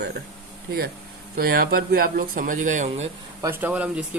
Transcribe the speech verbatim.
ठीक है, तो यहाँ पर भी आप लोग समझ गए होंगे। फर्स्ट ऑफ ऑल हम जिसकी